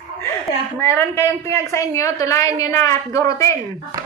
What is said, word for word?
Meron kayong tingag sa inyo, tulayan nyo na at gurutin.